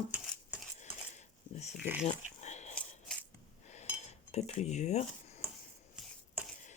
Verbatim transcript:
Là, c'est déjà un peu plus dur.